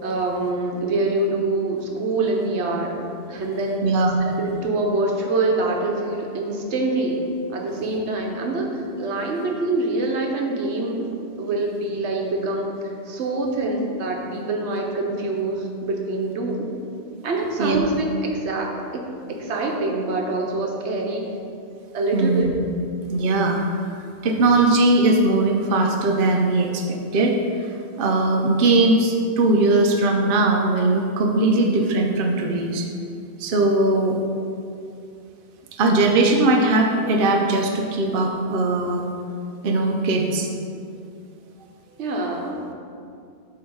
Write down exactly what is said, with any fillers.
um, where you do school in V R and then Yeah. step into a virtual battlefield instantly at the same time, and the line between real life and game will be like become so thin that people might confuse between two. And it Yeah. sounds like exact e- exciting but also scary a little bit. Yeah, technology is moving faster than we expected. Uh, games two years from now will look completely different from today's. So our generation might have to adapt just to keep up, uh, you know, kids. Yeah,